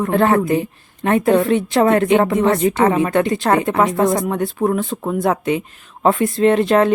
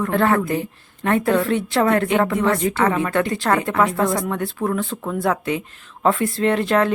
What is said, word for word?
राहते. नाहीतर फ्रीजच्या बाहेर जर आपण भाजी ठेवली तर ती चार ते पाच तासांमध्येच पूर्ण सुकून जाते. ऑफिस वेअर ज्या